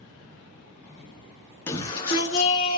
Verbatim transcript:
(no speech)